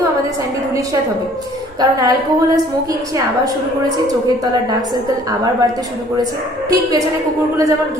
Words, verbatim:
আমাদের স্যান্ডি ডুলিশিয়াত হবে, কারণ অ্যালকোহল আর স্মোকিং সে আবার শুরু করেছে, চোখের তলার ডার্ক সার্কেল আবার বাড়তে শুরু করেছে। ঠিক পেছনে কুকুরগুলো যেমন